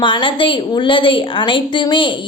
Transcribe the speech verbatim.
மனதை உள்ளதை அனைத்துமே